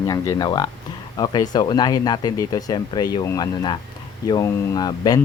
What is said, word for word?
niyang ginawa. Okay, so unahin natin dito siyempre yung ano na, yung uh, bend